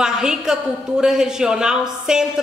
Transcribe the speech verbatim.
A rica cultura regional centro